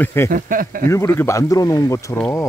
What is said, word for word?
일부러 이렇게 만들어 놓은 것처럼